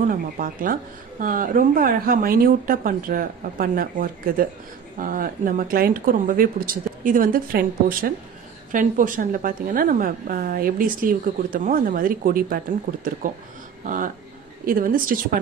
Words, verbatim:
நம்ம பார்க்கலாம். ரொம்ப அழகாக மைன்யூட்டாக பண்ணுற பண்ண ஒர்க் இது. நம்ம கிளைண்ட்டுக்கும் ரொம்பவே பிடிச்சது. இது வந்து ஃப்ரண்ட் போர்ஷன். ஃப்ரண்ட் போர்ஷனில் பார்த்தீங்கன்னா நம்ம எப்படி ஸ்லீவுக்கு கொடுத்தோமோ அந்த மாதிரி கொடி பேட்டர்ன் கொடுத்துருக்கோம். இது வந்து ஸ்டிச் பண்ண